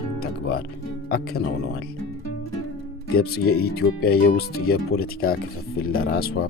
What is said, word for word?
ተግባር አከናውነዋል። ግብጽ የኢትዮጵያ የውስጥ የፖለቲካ ክፍፍል ለራሷ